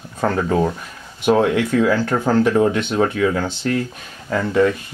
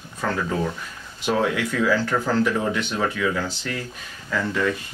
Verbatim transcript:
from the door. So if you enter from the door, this is what you're gonna see. And uh,